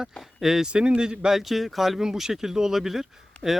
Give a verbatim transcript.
E, senin de belki kalbin bu şekilde olabilir. E,